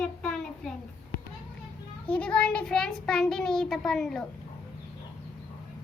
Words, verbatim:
చెప్తాను ఫ్రెండ్స్. ఇదిగోండి ఫ్రెండ్స్ పండిన ఈత పండ్లు.